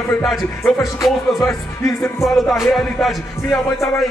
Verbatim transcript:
verdade. Eu fecho com os meus versos e sempre falo da realidade. Minha mãe tá lá em